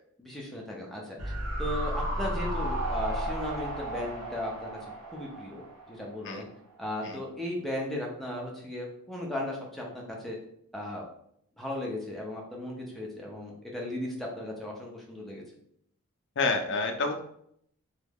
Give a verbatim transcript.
বিশেষ শুনে থাকেন। আচ্ছা। তো আপনার যেহেতু আ শিরোনামের একটা ব্যান্ডটা আপনার কাছে খুবই প্রিয়, যেটা হুম, বললেন। আ তো হুম। এই ব্যান্ডের আপনার হচ্ছে গিয়ে কোন গানটা সবচেয়ে আপনার কাছে আ ভালো লেগেছে এবং আপনার মনকে ছুঁয়েছে এবং এটার লিরিক্সটা আপনার কাছে অসংখ্য সুন্দর লেগেছে? হ্যাঁ, আ এটা হচ্ছে